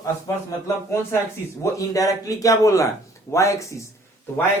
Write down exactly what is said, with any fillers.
स्पर्श मतलब कौन सा एक्सिस, वो इनडायरेक्टली क्या बोल रहा है, वाई एक्सिस। तो वाई